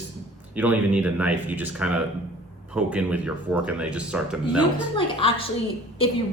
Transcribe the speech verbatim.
you don't even need a knife. You just kind of poke in with your fork and they just start to melt. You could like actually, if you